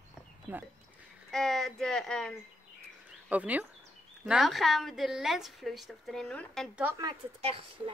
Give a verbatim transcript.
Nou. Uh, de, um... Overnieuw? Nou. Nou gaan we de lenzenvloeistof erin doen en dat maakt het echt slijm.